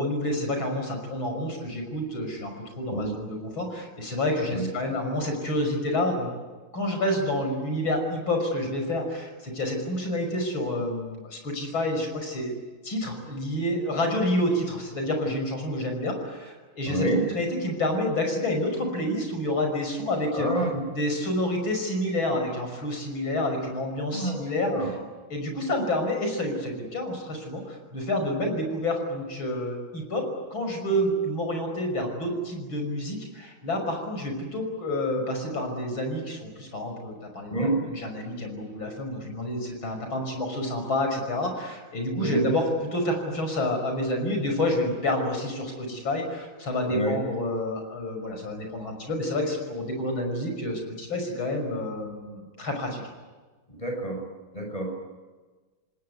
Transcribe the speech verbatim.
Renouveler, c'est vrai qu'à un moment ça tourne en rond ce que j'écoute, heu, je suis un peu trop dans ma zone de confort et c'est vrai que j'ai quand même à un moment cette curiosité-là, donc quand je reste dans l'univers hip-hop, ce que je vais faire, c'est qu'il y a cette fonctionnalité sur, hem, Spotify, je crois que c'est titres liés radio liés au titre. C'est-à-dire que j'ai une chanson que j'aime bien et j'ai cette Oui. fonctionnalité qui me permet d'accéder à une autre playlist où il y aura des sons avec, heu, Ah! des sonorités similaires, avec un flow similaire, avec une ambiance Ah, similaire super! et du coup ça me permet et ça a ça a été le cas, hein, très souvent, de faire de belles découvertes donc heu, hip-hop. Quand je veux m'orienter vers d'autres types de musique, là par contre je vais plutôt, heu, passer par des amis qui sont plus par exemple, tu as parlé de la Mmh. funk, j'ai un ami qui aime beaucoup la funk, donc je lui ai demandé: «Tu as tu as pas un petit morceau sympa?» et cetera et du coup, je vais Mmh. d'abord plutôt faire confiance à à mes amis et des fois je vais me perdre aussi sur Spotify. Ça va Ouais. dépendre, heu heu, voilà, ça va dépendre un petit peu, mais c'est vrai que c'est pour découvrir de la musique, heu, Spotify, c'est quand même, hem, très pratique. D'accord, d'accord.